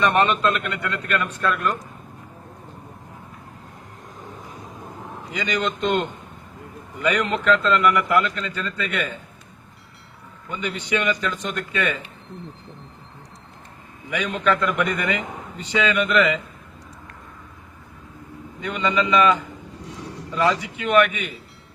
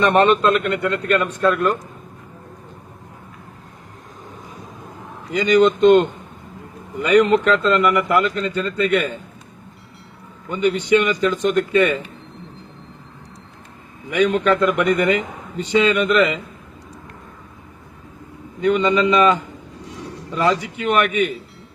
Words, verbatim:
ಮಾಲೂರು ತಾಲೂಕಿನ ಜನತೆಗೆ ನಮಸ್ಕಾರಗಳು. ಏನು ಇವತ್ತು ಲೈವ್ ಮುಖಾಂತರ ನನ್ನ ತಾಲೂಕಿನ ಜನತೆಗೆ ಒಂದು ವಿಷಯವನ್ನು ತಿಳಿಸೋದಕ್ಕೆ ಲೈವ್ ಮುಖಾಂತರ ಬಂದಿದ್ದೇನೆ. ವಿಷಯ ಏನಂದ್ರೆ, ನೀವು ನನ್ನನ್ನು ರಾಜಕೀಯವಾಗಿ